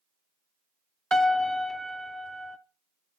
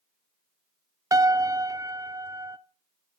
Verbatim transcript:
(no speech)